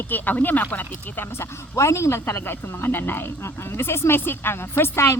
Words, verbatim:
Oh, hindi man ako natikita. Basta warning lang talaga itong mga nanay. Mm-mm. This is my six, uh, first time